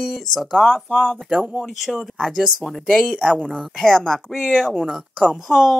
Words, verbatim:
kids, a godfather. Don't want any children. I just want to date. I want to have my career. I want to come home.